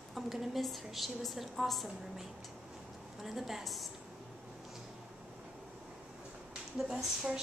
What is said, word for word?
I'm gonna miss her. She was an awesome roommate. One of the best. The best for